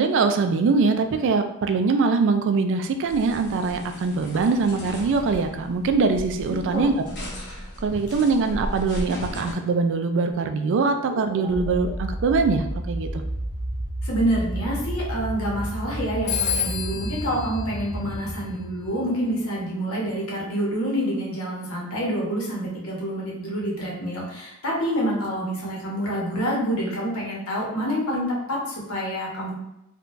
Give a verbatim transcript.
Jadi nggak usah bingung ya, tapi kayak perlunya malah mengkombinasikan ya antara yang akan beban sama kardio kali ya, Kak? Mungkin dari sisi urutannya nggak kalau kayak gitu mendingan apa dulu nih? Apakah angkat beban dulu baru kardio atau kardio dulu baru angkat beban ya kalau kayak gitu? Sebenarnya sih, eee, nggak masalah ya yang mana dulu. Mungkin kalau kamu pengen pemanasan dulu, mungkin bisa dimulai dari kardio dulu nih dengan jalan santai dua puluh sampai tiga puluh menit dulu di treadmill. Tapi memang kalau misalnya kamu ragu-ragu dan kamu pengen tahu mana yang paling tepat supaya kamu